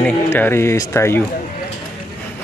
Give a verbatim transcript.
Nih dari Setayu.